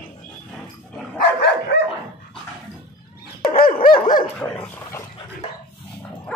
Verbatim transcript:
(no speech)